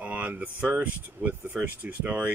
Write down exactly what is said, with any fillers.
on the first with the first two stories.